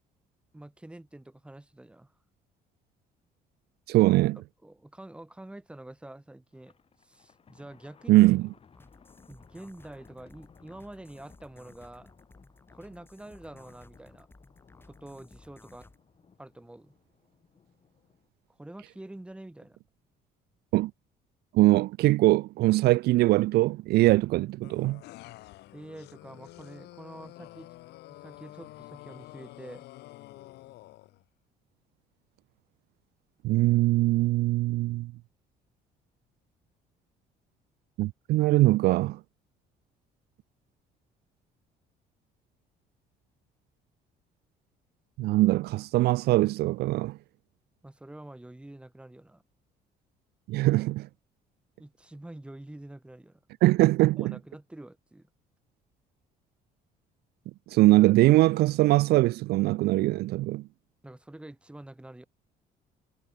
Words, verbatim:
まあ、懸念点とか話してたじゃん。そうね。こうかん考えてたのがさ、最近。じゃあ逆に、うん、現代とか今までにあったものが、これなくなるだろうな、みたいなこと、事象とかあると思う。これは消えるんじゃねみたいな。この結構、この最近で割と エーアイ とかでってこと？ エーアイ とか、まあ、これ、この先、先、ちょっと先を見据えて、うーん。なくなるのか。なんだろう、カスタマーサービスとかかな。まあ、それはまあ余裕でなくなるよな。一番余裕でなくなるよな。もうなくなってるわっていう。そのなんか電話カスタマーサービスとかもなくなるよね、多分。なんかそれが一番なくなるよ。